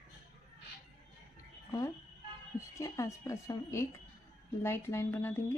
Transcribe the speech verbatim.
और उसके आसपास हम एक लाइट लाइन बना देंगे।